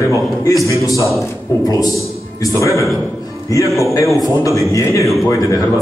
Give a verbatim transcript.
iz minusa u plus. Istovremeno, iako E U fondovi mijenjaju pojedine hrvatske